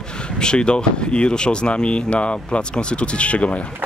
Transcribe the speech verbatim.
przyjdą i ruszą z nami na Plac Konstytucji trzeciego maja.